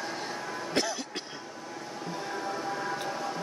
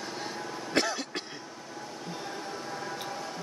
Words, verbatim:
(no speech)